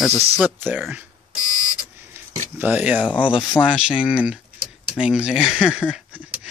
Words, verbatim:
there's a slip there. But yeah, all the flashing and things here